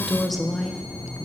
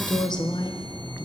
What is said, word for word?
Door's life